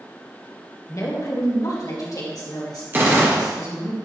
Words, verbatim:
No, I will not let you take this lowest. This is rude.